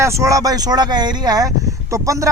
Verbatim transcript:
सोलह बाई सोलह का एरिया है, तो पंद्रह